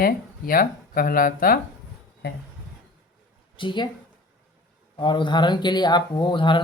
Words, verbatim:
है या कहलाता है। ठीक है, और उदाहरण के लिए आप वो उदाहरण